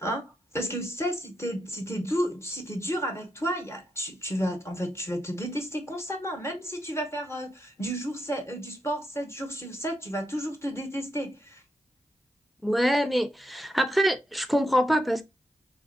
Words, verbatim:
Hein? Parce que ça, si t'es si t'es doux, si t'es dur avec toi, il y a, tu, tu vas, en fait, tu vas te détester constamment. Même si tu vas faire euh, du jour sept- euh, du sport sept jours sur sept, tu vas toujours te détester. Ouais, mais après, je comprends pas parce